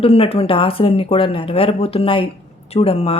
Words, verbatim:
ఉన్నటువంటి ఆశలన్నీ కూడా నెరవేరబోతున్నాయి. చూడమ్మా,